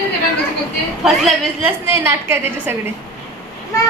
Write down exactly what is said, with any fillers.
फसल्या बिसल्याच नाही नाटक त्याचे सगळे.